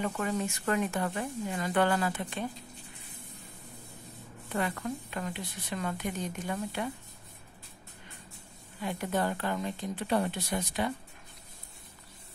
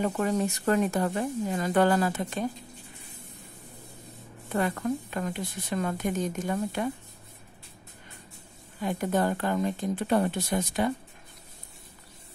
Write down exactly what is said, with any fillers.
ভালো করে মিক্স করে নিতে হবে যেন দলা না থাকে। তো এখন টমেটো সসের মধ্যে দিয়ে দিলাম এটা, আর এটা দেওয়ার কারণে কিন্তু টমেটো সসটা